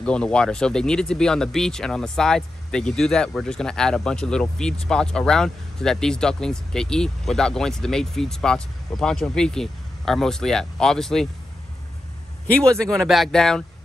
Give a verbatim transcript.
go in the water. So if they needed to be on the beach and on the sides, they could do that. We're just going to add a bunch of little feed spots around so that these ducklings can eat without going to the main feed spots where Pancho and Pinky are mostly at. Obviously, he wasn't going to back down.